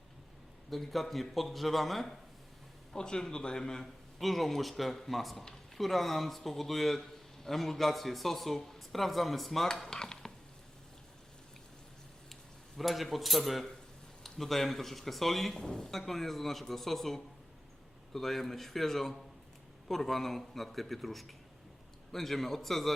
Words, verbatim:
Delikatnie podgrzewamy, po czym dodajemy dużą łyżkę masła, która nam spowoduje emulgację sosu. Sprawdzamy smak. W razie potrzeby dodajemy troszeczkę soli. Na koniec do naszego sosu dodajemy świeżo porwaną natkę pietruszki. Będziemy odcedzać.